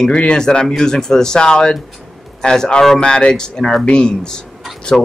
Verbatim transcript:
ingredients that I'm using for the salad as aromatics in our beans. So